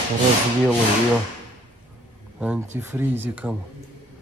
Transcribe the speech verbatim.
Развел ее антифризиком.